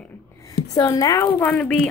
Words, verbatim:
So now we're going to be